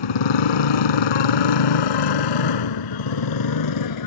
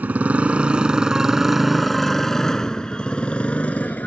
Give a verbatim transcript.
(no speech)